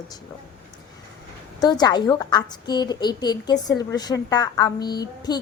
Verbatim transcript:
ছিল। তো যাই হোক, আজকের এই টেন কে সেলিব্রেশনটা আমি ঠিক